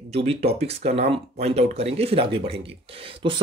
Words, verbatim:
जो भी टॉपिक्स का नाम पॉइंट आउट करेंगे, फिर आगे बढ़ेंगे। तो